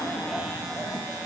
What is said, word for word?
(no speech)